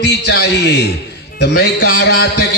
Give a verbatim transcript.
चाहिए। तो मैं कह रहा था कि